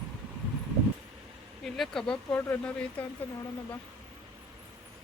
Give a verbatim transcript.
ಇಲ್ಲೇ ಕಬಾಬ್ ಪೌಡ್ರ್ ಏನಾರು ಐತಾ ಅಂತ ನೋಡೋಣ ಬಾ.